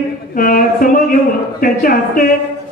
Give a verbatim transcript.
सम घेऊन त्यांच्या हस्ते